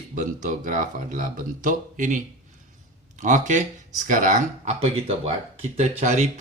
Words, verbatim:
bentuk graf adalah bentuk ini. Okey, sekarang apa kita buat? Kita cari